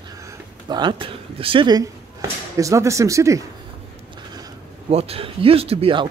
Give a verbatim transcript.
But the city is not the same city. What used to be our